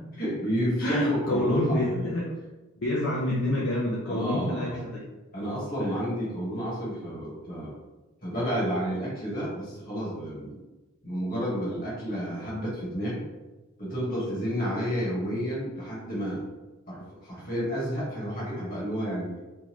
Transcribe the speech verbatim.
بيفشخوا القولون بي... فيه. بيزعل مننا جامد القولون في اه الاكل اه ده. انا اصلا عندي قولون عصبي ف... ف... فببعد عن الاكل ده، بس خلاص ب... بمجرد ما الاكله هبت في دماغي بتفضل تزن عليا يوميا لحد ما حرف- حرفيا ازهق، فاروح اجيبها بقى، اللي هو يعني